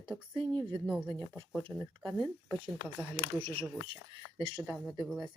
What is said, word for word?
токсинів, відновлення пошкоджених тканин. Печінка взагалі дуже живуча. Нещодавно дивилася